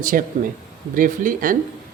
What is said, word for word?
संक्षेप में, briefly and